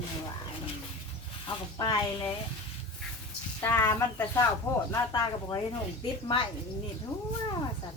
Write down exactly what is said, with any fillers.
ไม่ว่าเอาก็ไปเลยตามันแต่เศร้าโพดหน้าตากับบอกให้หนุ่มติดไม้นี่ทั่วสัตว์